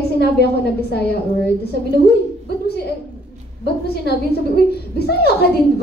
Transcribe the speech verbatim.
Sinabi ako na Bisaya word. Sabi na, uy, ba't mo, si, eh, ba't mo sinabi? Sabi, uy, Bisaya ka din ba?